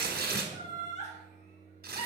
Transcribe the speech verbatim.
(no speech)